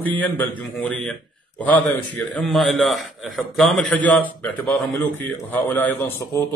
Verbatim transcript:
بل جمهوريا، وهذا يشير إما إلى حكام الحجاز باعتبارهم ملوكية، وهؤلاء أيضا سقوط